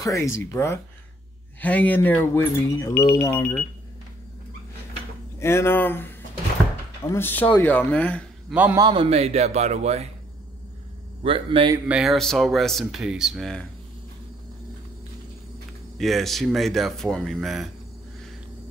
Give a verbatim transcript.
Crazy, bruh. Hang in there with me a little longer. And um, I'm gonna show y'all, man. My mama made that, by the way. May, may her soul rest in peace, man. Yeah, she made that for me, man.